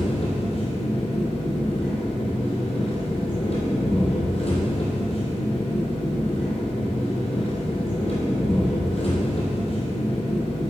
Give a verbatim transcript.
(no speech)